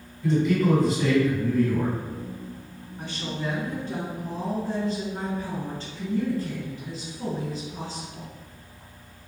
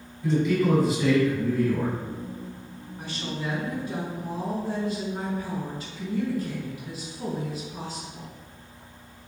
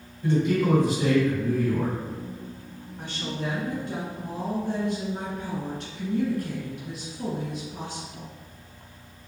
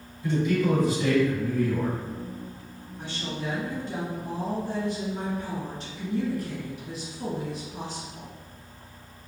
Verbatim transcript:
to the people of the state of New York. I shall then have done all that is in my power to communicate it as fully as possible.